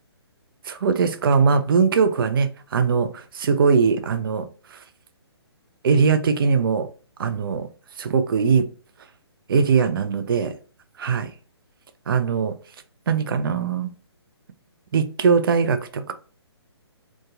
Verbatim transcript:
そうですか。まあ、文京区はね、あの、すごい、あの、エリア的にも、あの、すごくいいエリアなので、はい。あの、何かな。立教大学とか、